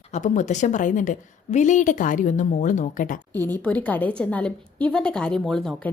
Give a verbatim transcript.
അപ്പം മുത്തശ്ശൻ പറയുന്നുണ്ട്, വിലയുടെ കാര്യമൊന്നും മോള് നോക്കണ്ട, ഇനിയിപ്പോൾ ഒരു കടയിൽ ചെന്നാലും ഇവന്റെ കാര്യം മോള് നോക്കണ്ട,